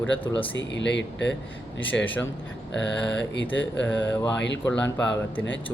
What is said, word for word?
ഒരു തുളസി ഇലയിട്ടതിന് ശേഷം ഇത് വായിൽ കൊള്ളാൻ പാകത്തിന്